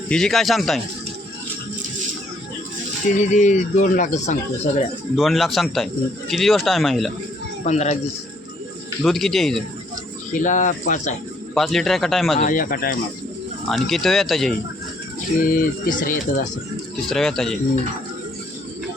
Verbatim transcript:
हिची काय सांगताय? तिची ती दोन लाखच सांगतो सगळ्या. दोन लाख सांगताय. किती दिवस टाईम आहे हिला? पंधरा दिवस. दूध किती आहे हिचं? हिला पाच आहे. पाच लिटर एका टायमाचं? एका टायमात. आणि किती वेळ येताची ही? ती तिसऱ्या येतात असं. तिसऱ्या वेळ येताची.